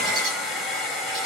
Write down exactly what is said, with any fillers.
(no speech)